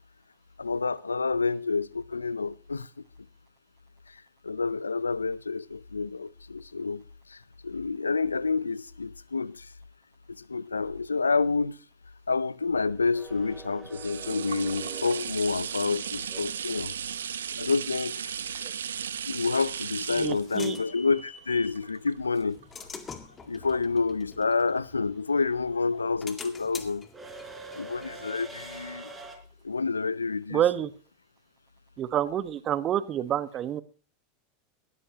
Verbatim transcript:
Another another venture is opening up. another another venture is opening up too. So so I think I think it's it's good. It's good that way. So I would I would do my best to reach out to him so we will talk more about this stuff. You know, I don't think you will have to decide on time because you know these days if you keep money before you know you start before you remove one thousand, two thousand, the money is already the money is already Well, reducing. you, you can go to you can go to the bank and you